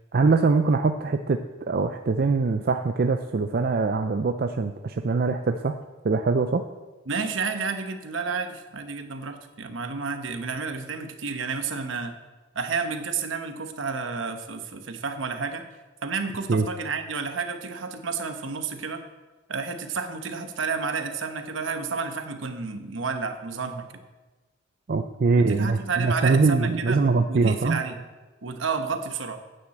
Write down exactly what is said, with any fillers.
هل مثلا ممكن احط حتة او حتتين فحم كده في السلوفانة عند البط عشان اشم لنا ريحة الفحم تبقى حلوة صح؟ ماشي عادي، عادي جدا، لا لا عادي، عادي جدا براحتك، يعني معلومة عادي بنعملها، بتتعمل كتير يعني. مثلا أحيانا بنكسل نعمل كفتة على في, في في الفحم ولا حاجة، فبنعمل كفتة في مم. طاجن عادي ولا حاجة، بتيجي حاطط مثلا في النص كده آه، حتة فحم، وتيجي حاطط عليها معلقة سمنة كده ولا حاجة، بس طبعا الفحم يكون مولع مزهر كده، اوكي وتيجي حاطط ماشي عليه بس معلقة سمنة لازم لازم كده اغطيها وتقفل صح؟ عليه وت- اه بغطي بسرعة.